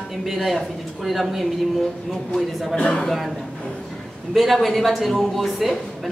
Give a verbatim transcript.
embeera yaffe gye tukoleramu emirimu n'okuweereza bannayuganda. Embeera bw'eneba terongoose